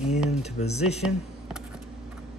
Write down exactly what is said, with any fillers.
into position.